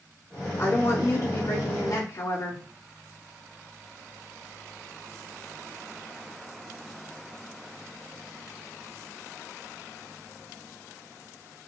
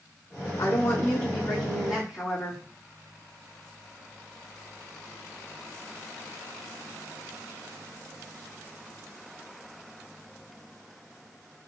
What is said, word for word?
I don't want you to be breaking your neck, however.